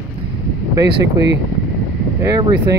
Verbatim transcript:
basically everything